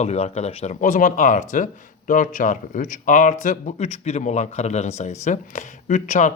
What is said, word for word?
alıyor arkadaşlarım. O zaman artı dört çarpı üç artı bu üç birim olan karelerin sayısı. üç çarpı